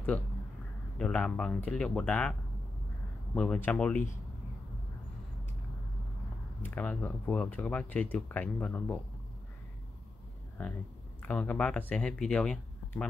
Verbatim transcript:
tượng đều làm bằng chất liệu bột đá mười phần trăm poly. Các bác phù hợp cho các bác chơi tiểu cánh và nón bộ. Đấy. Cảm ơn các bác đã xem hết video nhé.